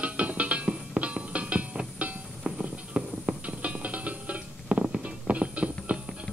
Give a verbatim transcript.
(no speech)